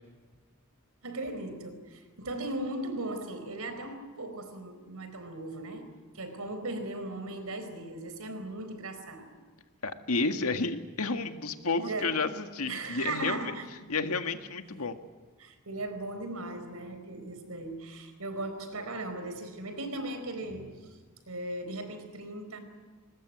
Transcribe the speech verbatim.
Acredito. Então tem um muito bom, assim, ele é até um pouco assim, não é tão novo, né? Que é Como Perder um Homem em dez Dias. Esse é muito engraçado. Ah, esse aí é um dos poucos que eu já É. assisti. E é realmente, e é realmente muito bom. Ele é bom demais, né? Isso daí. Eu gosto pra caramba desse filme. E tem também aquele é, De Repente trinta.